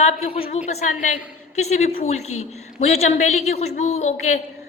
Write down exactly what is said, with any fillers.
आपकी खुशबू पसंद है किसी भी फूल की, मुझे चंबेली की खुशबू ओके